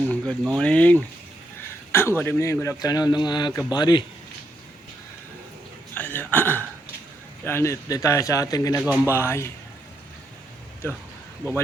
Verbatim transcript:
Good morning, good evening, good afternoon mga kabady. Yan, ito tayo sa ating ginagawang bahay. Ito, babalik.